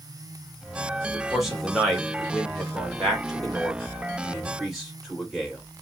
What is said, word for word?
In the course of the night, the wind had gone back to the north and increased to a gale.